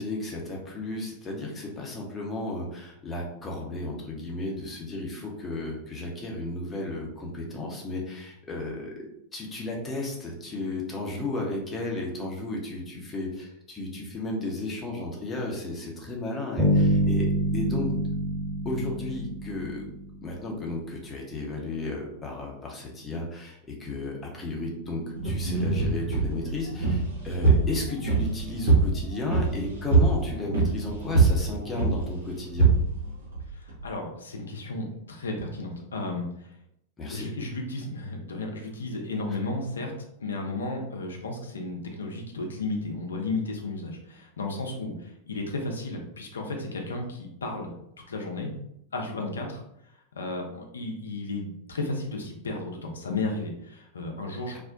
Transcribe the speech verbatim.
que ça t'a plu, c'est-à-dire que c'est pas simplement, heu, la «corvée» entre guillemets de se dire: «Il faut que que j'acquière une nouvelle, heu, compétence», mais, heu, tu tu la testes, tu tu en joues avec elle et tu en joues et tu tu fais tu tu fais même des échanges entre I A, c'est c'est très malin et et et donc aujourd'hui que maintenant que donc que tu as été évalué, heu, par, par cette I A et qu'a priori donc tu sais la gérer, tu la maîtrises, heu, est-ce que tu l'utilises au quotidien et comment tu la maîtrises? En quoi ça s'incarne dans ton quotidien? Alors, c'est une question très pertinente. Hem, je Merci. je l'utilise de rien, je l'utilise énormément, certes, mais à un moment, heu, je pense que c'est une technologie qui doit être limitée. On doit limiter son usage. Dans le sens où il est très facile, puisqu'en fait, c'est quelqu'un qui parle toute la journée, H vingt-quatre. Heu, on il il est très facile de s'y perdre dedans. Ça m'est arrivé. Heu, un jour, je